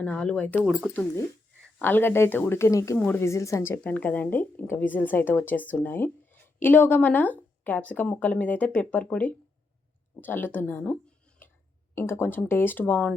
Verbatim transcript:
ఆలు అయితే ఉడుకుతుంది. ఆలుగడ్డ అయితే ఉడికనీకి మూడు విజిల్స్ అని చెప్పాను కదండి, ఇంకా విజిల్స్ అయితే వచ్చేస్తున్నాయి. ఈలోగా మన క్యాప్సికమ్ ముక్కల మీద అయితే పెప్పర్ పొడి చల్లుతున్నాను, ఇంకా కొంచెం టేస్ట్ బాగుంటుంది.